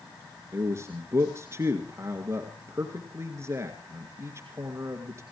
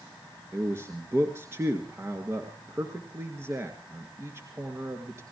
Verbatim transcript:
There were some books, too, piled up perfectly exact on each corner of the